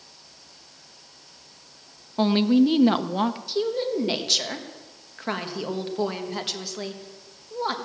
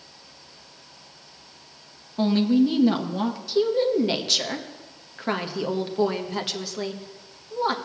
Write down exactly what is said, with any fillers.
Only we need not walk—" "Human nature!" cried the old boy impetuously. "What!